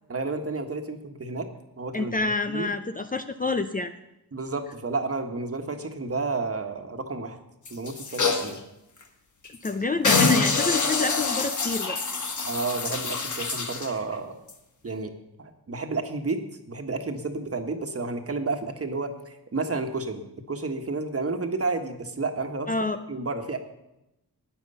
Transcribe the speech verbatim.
انا غالبا تاني او تالت يوم كنت هناك، هو كان انت ما بالليل. بتتاخرش خالص يعني. بالظبط، فلا انا بالنسبه لي فرايد تشيكن ده رقم واحد، بموت في الفرايد تشيكن. طب جامد بامانه، يعني شكلك بتحب الاكل من بره كتير بقى. اه بحب الاكل بتاعت من بره يعني. بحب الاكل البيت، بحب الاكل المسبك بتاع البيت، بس لو هنتكلم بقى في الاكل اللي هو مثلا الكشري، الكشري في ناس بتعمله في البيت عادي، بس لا انا خلاص في اكل اه. من بره، في